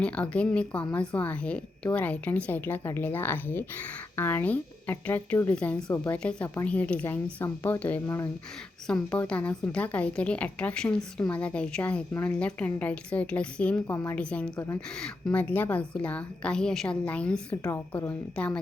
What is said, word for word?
आणि अगेन मी कॉमा जो आहे तो राईट हँड साईडला काढलेला आहे आणि अट्रॅक्टिव्ह डिझाईनसोबतच आपण ही डिझाईन संपवतो आहे, म्हणून संपवतानासुद्धा काहीतरी अट्रॅक्शन्स तुम्हाला द्यायचे आहेत, म्हणून लेफ्ट हँड राईट साईडला सेम कॉमा डिझाईन करून मधल्या बाजूला काही अशा लाईन्स ड्रॉ करून त्यामध्ये